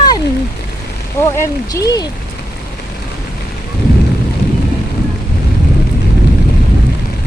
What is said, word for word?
O M G!